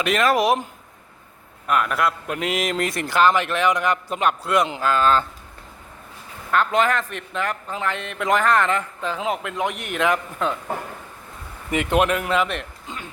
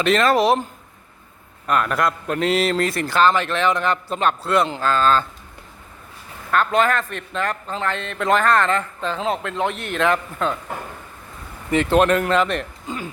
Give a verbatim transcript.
สวัสดีนะครับผมอ่านะครับวันนี้มีสินค้ามาอีกแล้วนะครับสำหรับเครื่องอ่าอัพร้อยห้าสิบนะครับข้างในเป็นร้อยห้านะแต่ข้างนอกเป็นร้อยยี่นะครับนี่อีกตัวหนึ่งนะครับนี่